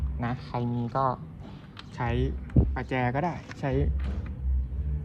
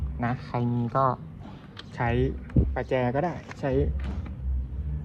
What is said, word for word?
นะใครมีก็ใช้ประแจก็ได้ใช้